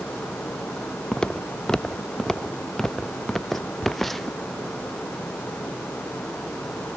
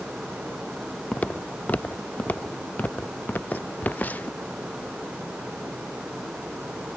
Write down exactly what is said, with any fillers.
(no speech)